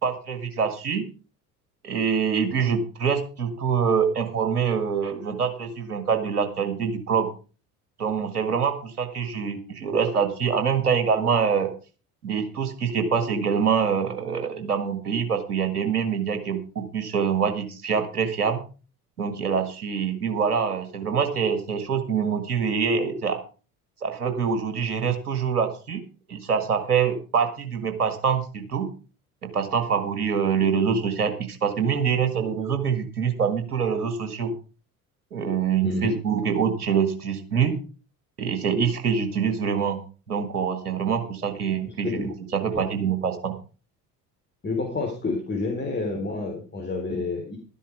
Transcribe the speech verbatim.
pas très vite là-dessus. Et, et puis, je reste surtout euh, informé euh, vingt-quatre sur vingt-quatre de l'actualité du club. Donc, c'est vraiment pour ça que je, je reste là-dessus. En même temps, également, euh, de tout ce qui se passe également euh, dans mon pays, parce qu'il y a des mêmes médias qui sont beaucoup plus, euh, on va dire, fiables, très fiables. Donc, il y a là-dessus. Et puis, voilà, c'est vraiment ces, ces choses qui me motivent. Et ça, ça fait qu'aujourd'hui, je reste toujours là-dessus. Et ça, ça fait partie de mes passe-temps, surtout. Mes passe-temps favoris, euh, les réseaux sociaux X. Parce que, mine de rien, c'est les réseaux que j'utilise parmi tous les réseaux sociaux. Euh, mmh. Facebook et autres, je ne les utilise plus. Et c'est X que j'utilise vraiment. Donc, euh, c'est vraiment pour ça que, que je, ça fait partie de mes passe-temps. Je comprends. Ce que, ce que j'aimais, euh, moi, quand j'avais